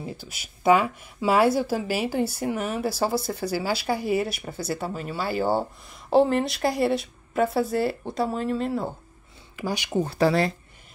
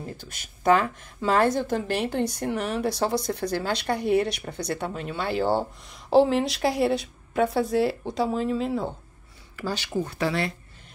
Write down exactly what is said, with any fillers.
tá? Mas eu também estou ensinando, é só você fazer mais carreiras para fazer tamanho maior ou menos carreiras para fazer o tamanho menor, mais curta, né?